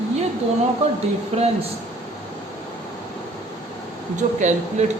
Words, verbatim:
ये दोनों का डिफरेंस जो कैलकुलेट